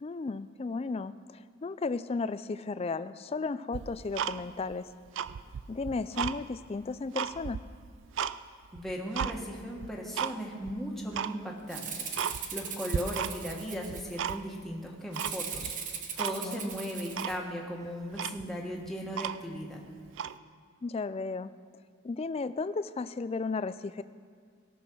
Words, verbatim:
Mm, qué bueno. Nunca he visto un arrecife real, solo en fotos y documentales. Dime, ¿son muy distintos en persona? Ver un arrecife en persona es mucho más impactante. Los colores y la vida se sienten distintos que en fotos. Todo se mueve y cambia como un vecindario lleno de actividad. Ya veo. Dime, ¿dónde es fácil ver un arrecife?